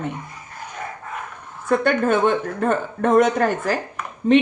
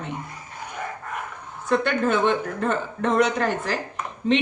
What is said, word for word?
सतत ढवळ ढवळत राहायचंय. मीठ